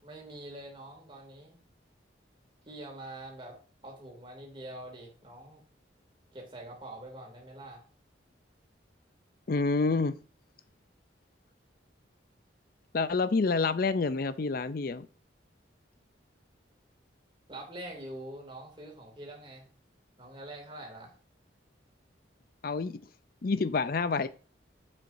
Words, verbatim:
ไม่มีเลยน้องตอนนี้พี่เอามาแบบเอาถุงมานิดเดียวดิน้องเก็บใส่กระเป๋าไปก่อนได้ไหมล่ะอืมแล้วแล้วพี่รับแลกเงินไหมครับพี่ร้านพี่ครับรับแลกอยู่น้องซื้อของพี่แล้วไงน้องจะแลกเท่าไหร่ล่ะเอายี่สิบบาทห้าใบ